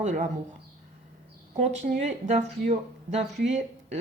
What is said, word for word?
de l'amour. Continuez d'influer, d'influer